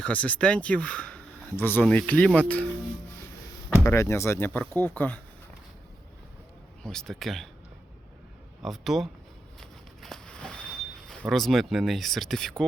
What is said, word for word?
Асистентів, двозонний клімат, передня задня парковка. Ось таке авто. Розмитнений, сертифікований.